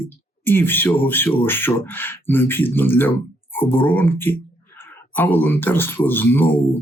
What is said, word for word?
і всього-всього, що необхідно для оборонки, а волонтерство знову